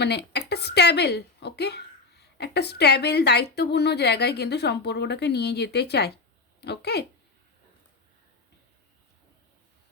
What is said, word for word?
মানে একটা স্ট্যাবেল, ওকে, একটা স্ট্যাবেল দায়িত্বপূর্ণ জায়গায় কিন্তু সম্পর্কটাকে নিয়ে যেতে চাই, ওকে।